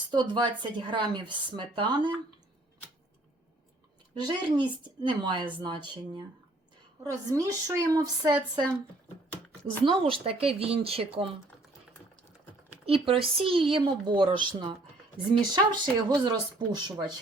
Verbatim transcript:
сто двадцять грамів сметани. Жирність не має значення. Розмішуємо все це, знову ж таки вінчиком. І просіюємо борошно, змішавши його з розпушувачем.